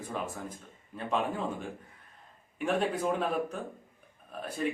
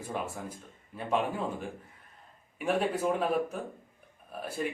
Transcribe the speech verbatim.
Episode അവസാനിച്ചത്. ഞാൻ പറഞ്ഞു വന്നത് ഇന്നത്തെ എപ്പിസോഡിനകത്ത് ശരി